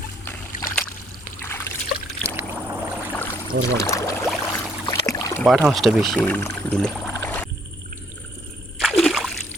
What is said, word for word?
বাটা মাছটা বেশি দিলে